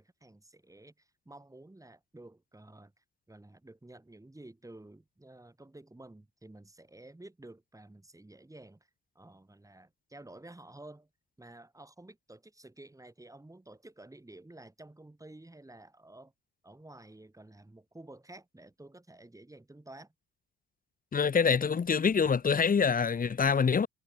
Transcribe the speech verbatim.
khách hàng sẽ mong muốn là được uh, gọi là được nhận những gì từ uh, công ty của mình, thì mình sẽ biết được và mình sẽ dễ dàng uh, gọi là trao đổi với họ hơn. Mà uh, không biết tổ chức sự kiện này thì ông muốn tổ chức ở địa điểm là trong công ty hay là ở ở ngoài gọi là một khu vực khác để tôi có thể dễ dàng tính toán? Cái này tôi cũng chưa biết, nhưng mà tôi thấy là người ta mà nếu